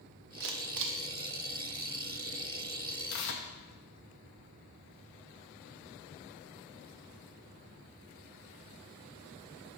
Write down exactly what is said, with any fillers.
(no speech)